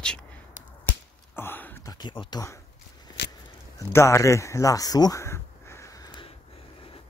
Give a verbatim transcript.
O, takie oto dary lasu.